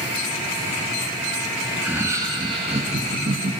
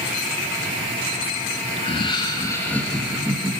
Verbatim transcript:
(no speech)